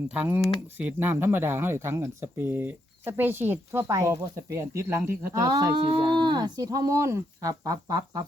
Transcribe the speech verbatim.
ทั้งฉีดน้ำธรรมดาเขาหรือทั้งสเปรย์สเปรย์ฉีดทั่วไปพอสเปรย์อันติดหลังที่เขาจะใส่ฉีดยาฉีดฮอร์โมนครับปั๊บปั๊บปั๊บ